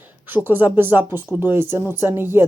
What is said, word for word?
що коза без запуску доїться, ну це не є